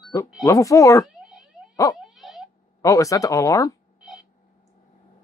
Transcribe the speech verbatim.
Oh, level four. Oh, oh, is that the alarm?